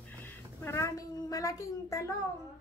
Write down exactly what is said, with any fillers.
Maraming malaking talong.